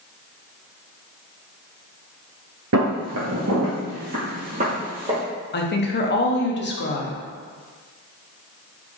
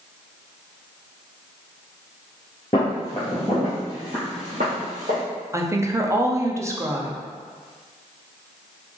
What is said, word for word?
I think her all you describe.